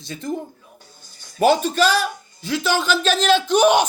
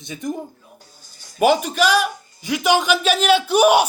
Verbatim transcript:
C'est tout. Hein. Bon, en tout cas, j'étais en train de gagner la course.